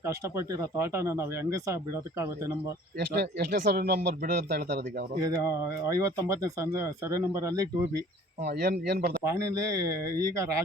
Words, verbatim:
ಕಷ್ಟಪಟ್ಟಿರೋ ತೋಟನ ನಾವು ಹೆಂಗೆ ಸಹ ಬಿಡೋದಕ್ಕಾಗುತ್ತೆ. ನಮ್ಮ ಎಷ್ಟೇ ಎಷ್ಟನೇ ಸರ್ವೆ ನಂಬರ್ ಬಿಡೋ ಅಂತ ಹೇಳ್ತಾರೆ ಅದಕ್ಕೆ ಅವರು? ಐವತ್ತೊಂಬತ್ತನೇ ಸರ್ವೆ ನಂಬರಲ್ಲಿ ಟೂ ಬಿ ಏನು ಏನು ಬರ್ತದೆ ಪಾಣಿಲಿ ಈಗ